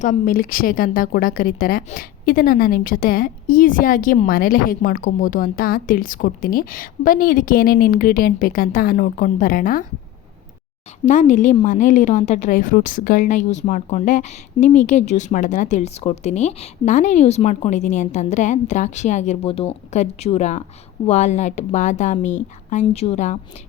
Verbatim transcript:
ಅಥವಾ milk shake ಅಂತ ಕೂಡ ಕರೀತಾರೆ. ಇದನ್ನು ನಾನು ನಿಮ್ಮ ಜೊತೆ ಈಸಿಯಾಗಿ ಮನೇಲೇ ಹೇಗೆ ಮಾಡ್ಕೊಬೋದು ಅಂತ ತಿಳಿಸ್ಕೊಡ್ತೀನಿ. ಬನ್ನಿ ಇದಕ್ಕೆ ಏನೇನು ಇಂಗ್ರೀಡಿಯೆಂಟ್ ಬೇಕಂತ ನೋಡ್ಕೊಂಡು ಬರೋಣ. ನಾನಿಲ್ಲಿ ಮನೇಲಿರೋವಂಥ ಡ್ರೈ ಫ್ರೂಟ್ಸ್ಗಳನ್ನ ಯೂಸ್ ಮಾಡಿಕೊಂಡೆ ನಿಮಗೆ ಜ್ಯೂಸ್ ಮಾಡೋದನ್ನು ತಿಳಿಸ್ಕೊಡ್ತೀನಿ. ನಾನೇನು ಯೂಸ್ ಮಾಡ್ಕೊಂಡಿದ್ದೀನಿ ಅಂತಂದರೆ ದ್ರಾಕ್ಷಿ ಆಗಿರ್ಬೋದು, ಖರ್ಜೂರ, ವಾಲ್ನಟ್, ಬಾದಾಮಿ, ಅಂಜೂರ